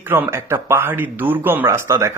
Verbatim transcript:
বিক্রম একটা পাহাড়ি দুর্গম রাস্তা দেখা